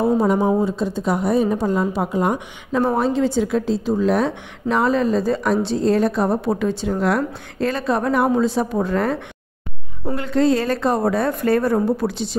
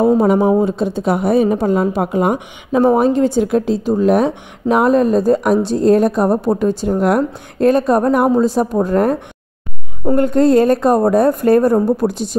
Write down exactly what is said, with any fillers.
மணமாகவும் இருக்கிறதுக்காக என்ன பண்ணலான்னு பார்க்கலாம். நம்ம வாங்கி வச்சுருக்க டீ தூளில் நாலு அல்லது அஞ்சு ஏலக்காவை போட்டு வச்சுருங்க. ஏலக்காவை நான் முழுசாக போடுறேன். உங்களுக்கு ஏலக்காவோட ஃப்ளேவர் ரொம்ப பிடிச்சிச்சு